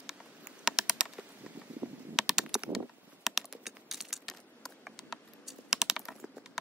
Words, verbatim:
(no speech)